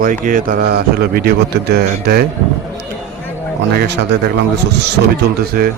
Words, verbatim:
সবাইকে তারা আসলে ভিডিও করতে দেয়, অনেকের সাথে দেখলাম যে ছবি তুলতেছে।